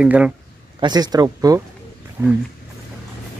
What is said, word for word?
tinggal kasih strobo. hmm.